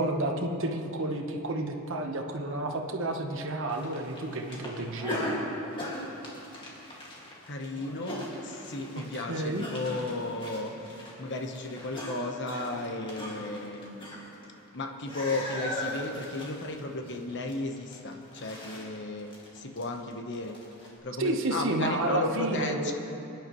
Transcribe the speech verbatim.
guarda tutti i piccoli, piccoli dettagli a cui non aveva fatto caso e dice ah, allora eri tu che mi fotti in giro. Carino, sì, mi piace, eh. tipo magari succede qualcosa e... ma tipo che lei si vede, perché io farei proprio che lei esista, cioè che si può anche vedere. Però come... Sì, sì, ah, sì, ma alla fine... protegge.